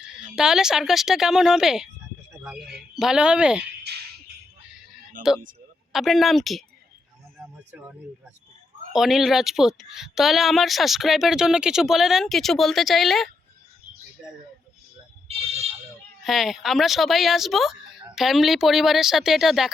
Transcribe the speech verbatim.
তাহলে সার্কাসটা কেমন হবে? ভালো হবে। তো আপনার নাম কি? অনিল রাজপুত। তাহলে আমার সাবস্ক্রাইবের জন্য কিছু বলে দেন, কিছু বলতে চাইলে। হ্যাঁ, আমরা সবাই আসবো ফ্যামিলি পরিবারের সাথে, এটা দেখা